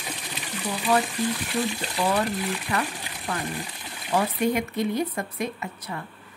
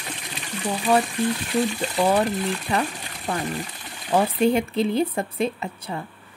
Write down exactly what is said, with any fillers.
बहुत ही शुद्ध और मीठा पानी और सेहत के लिए सबसे अच्छा।